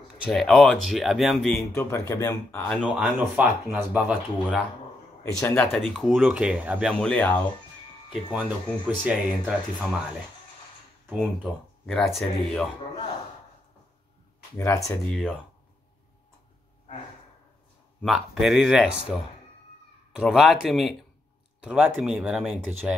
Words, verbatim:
Cioè, oggi abbiamo vinto perché abbiamo, hanno, hanno fatto una sbavatura e ci è andata di culo che abbiamo Leao che quando comunque sia entra ti fa male. Punto. Grazie a Dio. Grazie a Dio. Ma per il resto, trovatemi, trovatemi veramente, cioè,